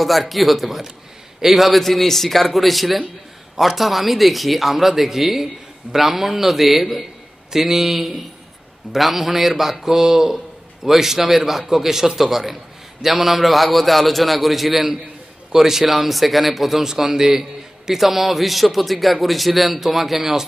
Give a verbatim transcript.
আর কি হতে পারে, এইভাবে তিনি স্বীকার করেছিলেন। অর্থাৎ আমি দেখি, আমরা দেখি ব্রাহ্মণ্যদেব তিনি ব্রাহ্মণের বাক্য, বৈষ্ণবের বাক্যকে সত্য করেন। যেমন আমরা ভাগবতে আলোচনা করেছিলেন করেছিলাম সেখানে প্রথম স্কন্ধে পিতামহ ভীষ্ম প্রতিজ্ঞা করেছিলেন, তোমাকে আমি